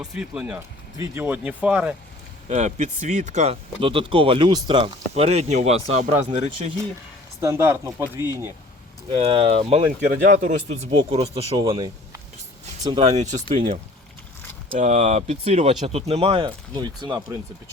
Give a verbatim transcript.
Освітлення, дві діодні фари, підсвітка, додаткова люстра, передні у вас А-образні рычаги, стандартно подвійні. Маленький радіатор ось тут збоку розташований в центральній частині. Підсилювача тут немає, ну і ціна в принципі